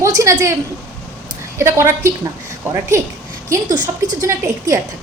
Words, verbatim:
বলছি না যে এটা করা ঠিক না, করা ঠিক, কিন্তু সব কিছুর জন্য একটা এখতিয়ার থাকে।